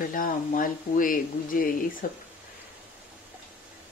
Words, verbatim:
मालपुए गुजे ये सब